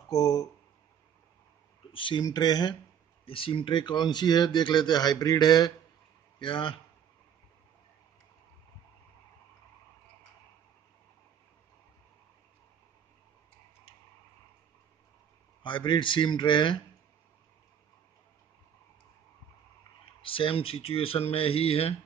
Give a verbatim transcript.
आपको SIM tray है। ये सिम ट्रे कौन सी है देख लेते हैं, हाइब्रिड है या हाइब्रिड सिम ट्रे है। सेम सिचुएशन में ही है।